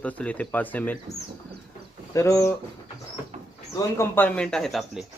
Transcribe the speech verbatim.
असले ते पाच एम एल. तर दोन कंपार्टमेंट आहेत आपले.